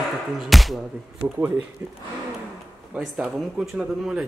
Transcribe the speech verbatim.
Tá, tem gente lá, velho. Vou correr. Mas tá, vamos continuar dando uma olhadinha.